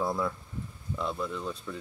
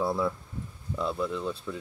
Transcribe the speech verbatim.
on there, uh, but it looks pretty